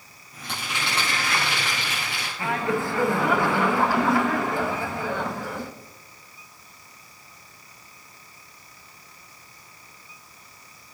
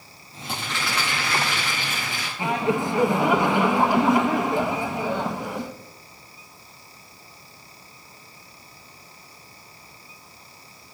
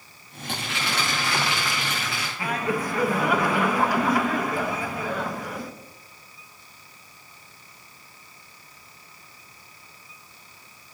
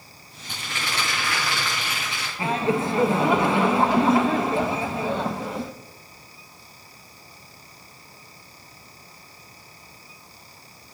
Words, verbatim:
(no speech)